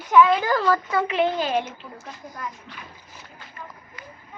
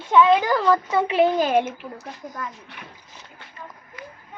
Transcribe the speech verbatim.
Side మొత్తం clean చేయాలి ఇప్పుడు.